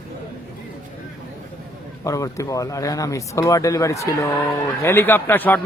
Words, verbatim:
পরবর্তী বল, আর নাম সোলোয়ার ডেলিভারি ছিল, হেলিকপ্টার শট